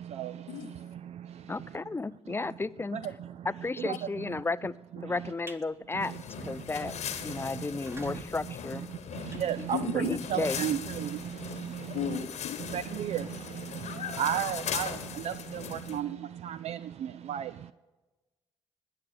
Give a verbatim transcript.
So. Okay, that's, yeah, if you can, I appreciate you, you know, recom- recommending those apps, because that, you know, I do need more structure Yeah, I'm for pretty each day. intelligent too. Mm. Back here, I, I another thing I'm working on is my time management. Like